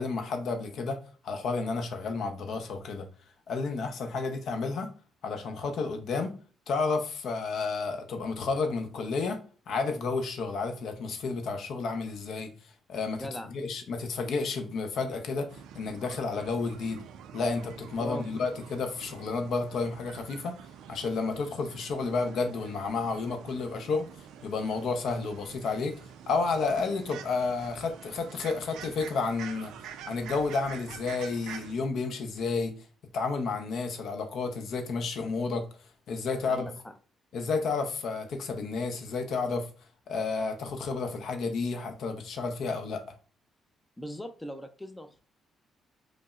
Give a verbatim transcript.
بتكلم مع حد قبل كده على حوار ان انا شغال مع الدراسة وكده. قال لي ان احسن حاجة دي تعملها علشان خاطر قدام تعرف آه، تبقى متخرج من الكلية عارف جو الشغل، عارف الاتموسفير بتاع الشغل عامل ازاي. آه، ما جدع. تتفاجئش ما تتفاجئش فجأة كده انك داخل على جو جديد. لا، انت بتتمرن اه. دلوقتي كده في شغلانات بارت تايم، حاجة خفيفة، عشان لما تدخل في الشغل بقى بجد والمعمعة ويومك كله يبقى شغل، يبقى الموضوع سهل وبسيط عليك. او على الاقل تبقى خدت خدت خدت فكره عن عن الجو ده عامل ازاي، اليوم بيمشي ازاي، التعامل مع الناس، العلاقات، ازاي تمشي امورك، ازاي عندك تعرف حق. ازاي تعرف آه، تكسب الناس، ازاي تعرف آه، تاخد خبره في الحاجه دي حتى لو بتشتغل فيها او لا. بالظبط، لو ركزنا